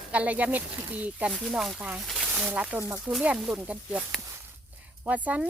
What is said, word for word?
กัลยาณมิตรที่ดีกันพี่น้องค่ะนี่ละต้นมะทุเรียนรุ่นกันเกือบว่าฉัน